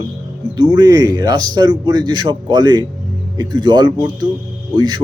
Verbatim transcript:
দূরে রাস্তার উপরে যেসব কলে একটু জল পড়তো ওই